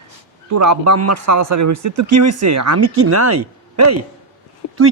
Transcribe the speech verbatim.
তোর আব্বা আম্মার সারাসারি হয়েছে তো কি হয়েছে? আমি কি নাই? এই তুই